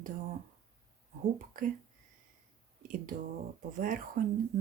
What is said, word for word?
до губки і до поверхонь.